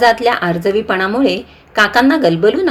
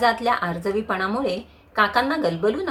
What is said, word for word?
जातल्या आर्जवीपणामुळे काकांना गलबलून